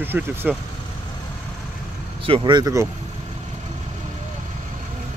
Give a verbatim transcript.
Чуть-чуть и все. Все, ready to go.